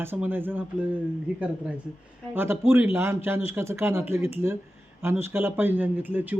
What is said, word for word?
असं म्हणायचं ना, आपलं हे करत राहायचं. आता पुरीला आमच्या अनुष्काचं कानातलं घेतलं, अनुष्काला पैंजण घेतलं,